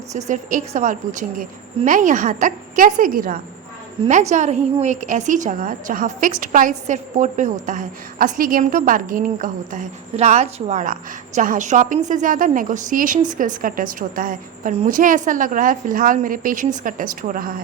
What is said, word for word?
से सिर्फ एक सवाल पूछेंगे, मैं यहाँ तक कैसे गिरा। मैं जा रही हूँ एक ऐसी जगह जहाँ फिक्स्ड प्राइस सिर्फ बोर्ड पे होता है, असली गेम तो बार्गेनिंग का होता है। राजवाड़ा, जहाँ शॉपिंग से ज़्यादा नेगोशिएशन स्किल्स का टेस्ट होता है। पर मुझे ऐसा लग रहा है फ़िलहाल मेरे पेशेंस का टेस्ट हो रहा है।